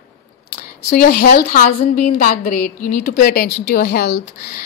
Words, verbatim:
So your health hasn't been that great. You need to pay attention to your health.